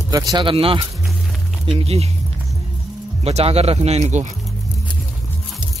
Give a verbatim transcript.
रक्षा करना इनकी, बचा कर रखना इनको।